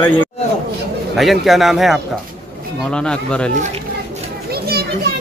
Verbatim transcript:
भाईजान क्या नाम है आपका? मौलाना अकबर अली।